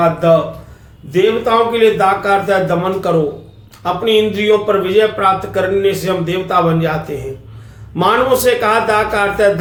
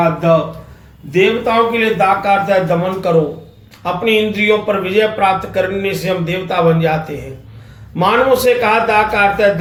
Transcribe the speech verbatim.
The देवताओं के लिए दा का अर्थ है दमन करो। अपनी इंद्रियों पर विजय प्राप्त करने से हम देवता बन जाते हैं। मानवों से कहा दा का अर्थ है